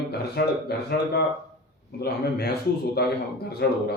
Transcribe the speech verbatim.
घर्षण घर्षण का मतलब हमें महसूस होता है कि हाँ घर्षण हो रहा है।